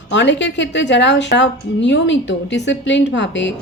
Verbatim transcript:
অনেকের ক্ষেত্রে যারা নিয়মিত ডিসিপ্লিনডভাবে